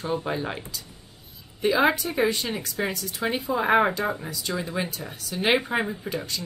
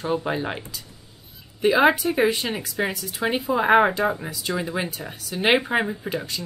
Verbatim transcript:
controlled by light. The Arctic Ocean experiences twenty-four hour darkness during the winter, so no primary production